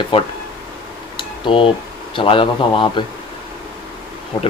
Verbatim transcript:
effort, तो चला जाता था वहाँ पे होटल